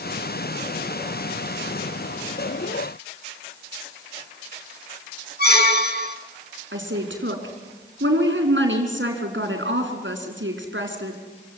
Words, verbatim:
I say took. When we had money, Cypher got it off of us, as he expressed it.